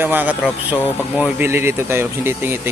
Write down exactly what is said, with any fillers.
Mga katrops, so pag bumibili dito tayo, hindi tingi-tingi